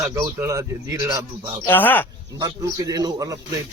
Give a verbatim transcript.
ગૌતળા જે દીરડા ભાવ હા ટૂંક જેનું અલપ નહીં